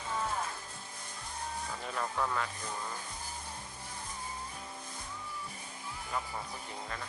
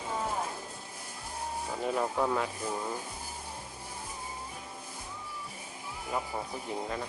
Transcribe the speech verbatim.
ตอนนี้เราก็มาถึงล็อกของผู้หญิงแล้วนะ